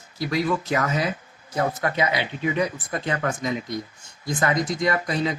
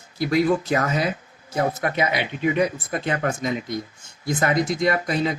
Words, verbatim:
कि भाई वो क्या है, क्या उसका क्या एटीट्यूड है, उसका क्या पर्सनैलिटी है। ये सारी चीज़ें आप कहीं ना